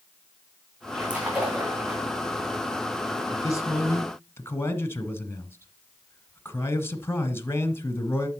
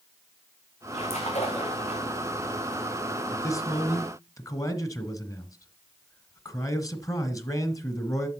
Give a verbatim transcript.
At this moment, the coadjutor was announced. A cry of surprise ran through the royal